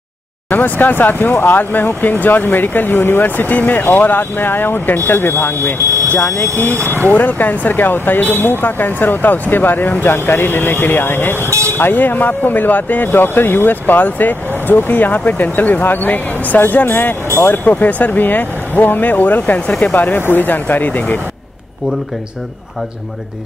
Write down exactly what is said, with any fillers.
नमस्कार साथियों, आज मैं हूं किंग जॉर्ज मेडिकल यूनिवर्सिटी में और आज मैं आया हूं डेंटल विभाग में जाने की ओरल कैंसर क्या होता है, ये जो मुंह का कैंसर होता है उसके बारे में हम जानकारी लेने के लिए आए हैं। आइए हम आपको मिलवाते हैं डॉक्टर यू एस पाल से, जो कि यहाँ पे डेंटल विभाग में सर्जन हैं और प्रोफेसर भी हैं। वो हमें ओरल कैंसर के बारे में पूरी जानकारी देंगे। ओरल कैंसर आज हमारे देश